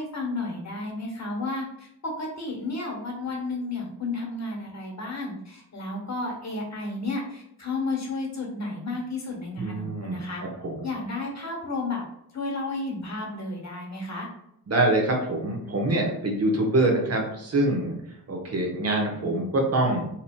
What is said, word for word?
ให้ฟังหน่อยได้ไหมคะว่าปกติเนี่ยวันๆหนึ่งเนี่ยคุณทำงานอะไรบ้างแล้วก็เอไอเนี่ยเข้ามาช่วยจุดไหนมากที่สุดในอืงานของคุมณนะคะครับผมอยากได้ภาพรวมแบบช่วยเล่าให้เห็นภาพเลยได้ไหมคะได้เลยครับผมผมเนี่ยเป็นยูทูบเบอร์นะครับซึ่งโอเคงานของผมก็ต้อง